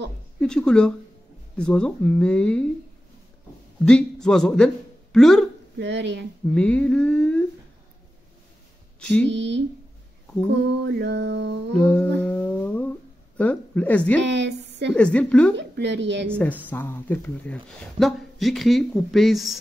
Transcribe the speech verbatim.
قلت شي كولور دي زوازون مي دي زوازون اذا بلور بلوريال ميل تشي كولور الاس ديال الاس ديال بلو بلوريال سي سا ديال بلوريال لا جيكري كوبيز